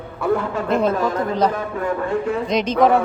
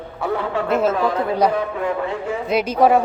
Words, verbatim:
এই হল কতগুলা রেডি করা